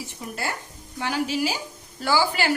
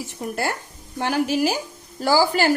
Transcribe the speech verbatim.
మనం దీన్ని లో ఫ్లేమ్